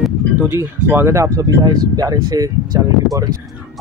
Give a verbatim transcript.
तो जी स्वागत है आप सभी का इस प्यारे से चैनल की पर